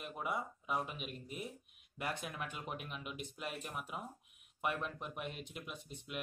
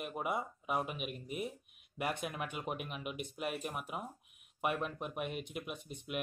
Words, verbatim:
కూడా రావడం జరిగింది. Back side metal coating and display అయితే మాత్రం five point four five HD plus display